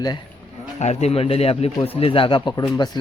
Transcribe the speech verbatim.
आरती मंडळी आपली पोचली, जागा पकडून बसली.